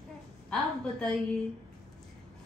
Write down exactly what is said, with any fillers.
आप बताइए।